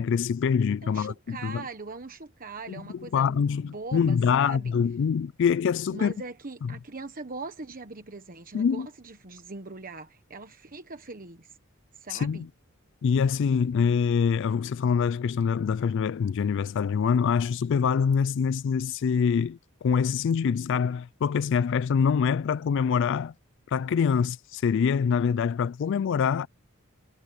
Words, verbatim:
cresci e perdi, É que é um uma chocalho, é um chocalho, é uma coisa um boba, um dado, sabe? um, que é que é super. Mas é que a criança gosta de abrir presente, ela gosta de desembrulhar, ela fica feliz, Sim. sabe? E assim, é, você falando da questão da, da festa de aniversário de um ano, eu acho super válido nesse, nesse, nesse, com esse sentido, sabe? Porque assim, a festa não é para comemorar para criança, seria, na verdade, para comemorar